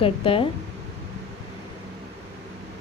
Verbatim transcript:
करता है।